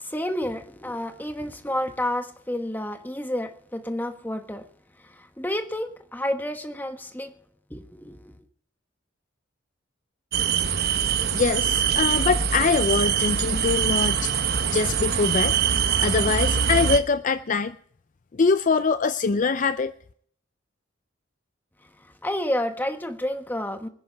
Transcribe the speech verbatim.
Same here, uh, even small tasks feel uh, easier with enough water. Do you think hydration helps sleep? Yes, uh, but I avoid drinking too much just before bed. Otherwise, I wake up at night. Do you follow a similar habit? I uh, try to drink uh,